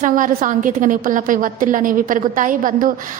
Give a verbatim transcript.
వారు సాంకేతిక నిపుణులపై ఒత్తిళ్లు అనేవి పెరుగుతాయి. బంధు